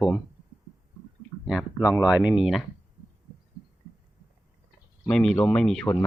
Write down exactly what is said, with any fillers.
ผมนะครับร่องรอยไม่มีนะไม่มีล้มไม่มีชน